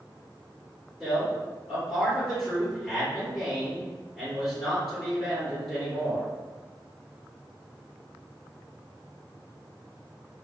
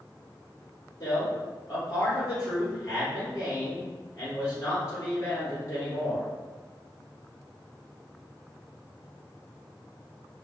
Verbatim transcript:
Still, a part of the truth had been gained and was not to be abandoned anymore.